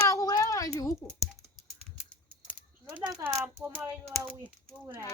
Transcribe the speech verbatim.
huku huku. Ndio kama mkoma wenyewe au wewe.